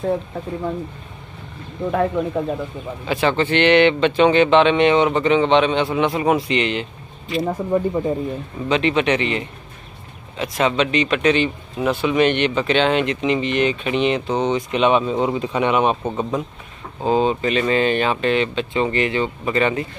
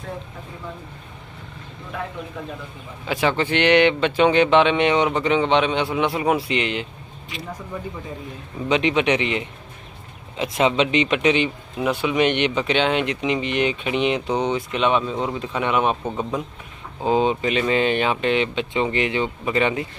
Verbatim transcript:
तकरीबन दो ढाई किलो निकल जाता है उसके पास। अच्छा, कुछ ये बच्चों के बारे में और बकरियों के बारे में, असल नस्ल कौन सी है ये? ये नस्ल बड़ी पटेरी है। बड़ी पटेरी है। अच्छा, बड़ी पटेरी नस्ल में ये बकरियां हैं जितनी भी ये खड़ी हैं। तो इसके अलावा मैं और भी दिखाने आ रहा हूँ आपको गब्बन। और पहले मैं यहाँ पे बच्चों के जो बकरियां थी